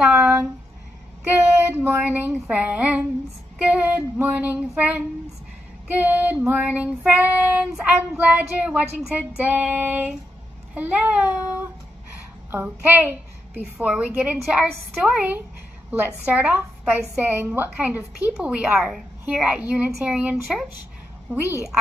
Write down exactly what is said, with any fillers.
song. Good morning, friends. Good morning, friends. Good morning, friends. I'm glad you're watching today. Hello. Okay, before we get into our story, let's start off by saying what kind of people we are. Here at Unitarian Church, we are